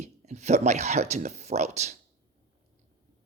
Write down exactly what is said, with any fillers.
and felt my heart in the throat.